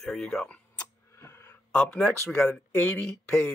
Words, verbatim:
There you go. Up next, we got an eighty page